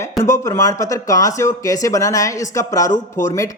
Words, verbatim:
अनुभव प्रमाण पत्र कहां से और कैसे बनाना है, इसका प्रारूप फॉर्मेट